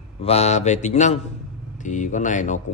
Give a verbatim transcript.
Và về tính năng thì con này nó cũng